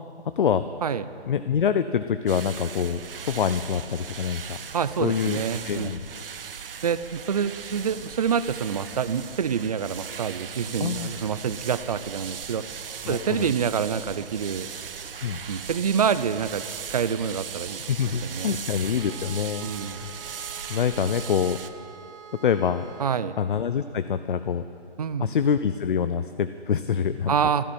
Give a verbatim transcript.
あとは、はい。め見られてる時はなんかこう、ソファーに座ったりとか何か、あ、そうですそういう姿勢なんね。ですか？で、それでそれもあって、そのマッサージテレビ見ながらマッサージできるように、そのマッサージ違ったわけなんですけど、そうです、テレビ見ながらなんかできる、うん、うん、テレビ周りでなんか使えるものがあったらいいですよね。確かにいいですよね。うん。何かね、こう、例えば、はい。あ、ななじゅっさいとなったらこう、うん。足踏みするようなステップする、なんかああ。